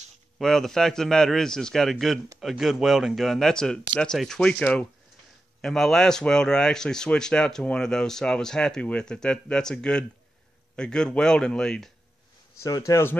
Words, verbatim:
Well, the fact of the matter is, it's got a good a good welding gun. That's a that's a Tweco, and my last welder I actually switched out to one of those, so I was happy with it. That that's a good a good welding lead. So it tells me